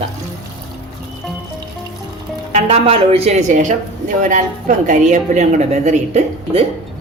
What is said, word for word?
രണ്ടാം പാൽ ഒഴിച്ചതിന് ശേഷം ഒരല്പം കരിവേപ്പിലയും കൂടെ വിതറിയിട്ട് ഇത്